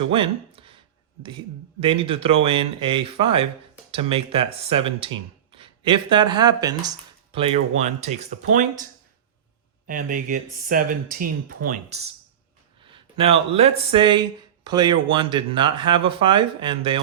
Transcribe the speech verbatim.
to win, they need to throw in a five to make that seventeen. If that happens, player one takes the point and they get seventeen points. Now, let's say player one did not have a five and they